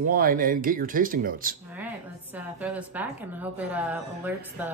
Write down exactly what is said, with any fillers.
wine and get your tasting notes. All right, let's uh, throw this back and hope it uh, alerts the